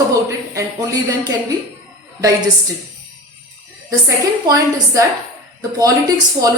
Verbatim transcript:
about it and only then can be digested. The second point is that the politics follow